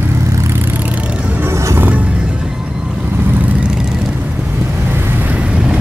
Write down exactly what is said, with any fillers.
(no speech)